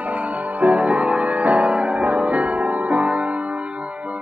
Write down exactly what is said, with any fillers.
(no speech)